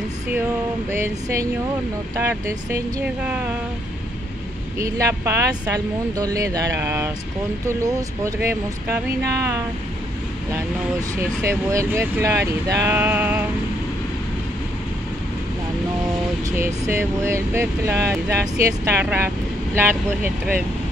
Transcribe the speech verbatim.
Ven, Señor, no tardes en llegar, y la paz al mundo le darás. Con tu luz podremos caminar, la noche se vuelve claridad. La noche se vuelve claridad. Si está largo ese tren.